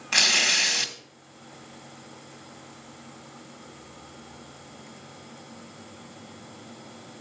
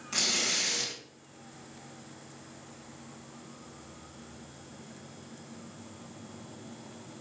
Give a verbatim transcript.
(no speech)